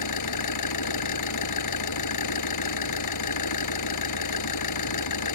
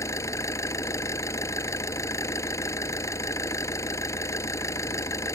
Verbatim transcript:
(no speech)